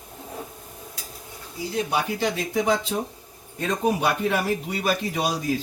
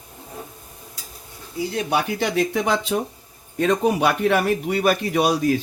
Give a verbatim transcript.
এই যে বাটিটা দেখতে পাচ্ছ, এরকম বাটির আমি দুই বাটি জল দিয়েছি।